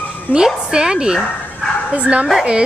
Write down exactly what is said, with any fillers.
Meet Sandy. His number is